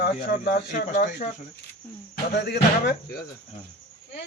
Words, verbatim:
last shot last shot last shot দাদা এদিকে তাকাবে ঠিক আছে হ্যাঁ